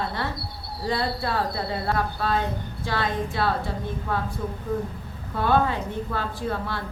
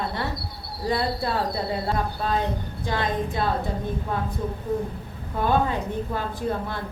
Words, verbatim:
นะแล้วเจ้าจะได้รับไปใจเจ้าจะมีความสุขขึ้นขอให้มีความเชื่อมั่น